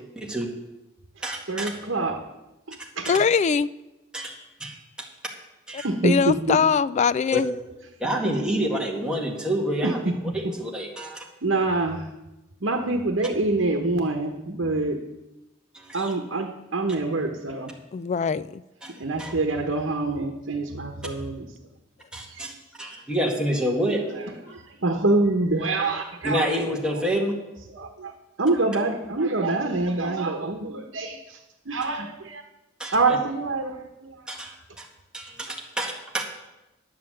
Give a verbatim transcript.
It's three o'clock. Three? You don't starve by then. Y'all need to eat it like one and two, bro. Y'all be waiting too late. Nah, my people, they eating at one, but I'm, I'm, I'm at work, so. Right. And I still gotta go home and finish my food. So. You gotta finish your what? My food. Well, you're not eating with your family? I'm gonna go back. I'm gonna go down there. All right, see you later.